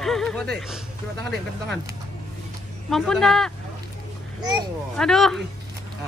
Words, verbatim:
Coba deh, coba tangan deh, bukan tangan. Mampu enggak? Oh. Aduh.